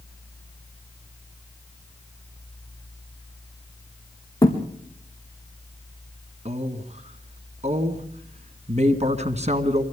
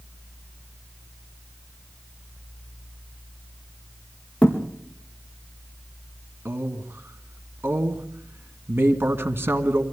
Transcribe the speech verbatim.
Oh, oh, May Bartram sounded